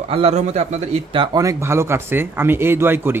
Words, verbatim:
আল্লাহর রহমতে আপনাদের ঈদটা অনেক ভালো কাটছে, আমি এই দোয়াই করি।